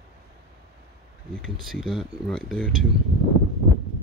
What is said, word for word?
You can see that right there too.